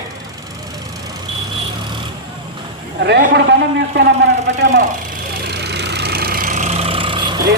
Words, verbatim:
రేపుడు దండం తీసుకున్నాం మనకు పెట్టాము.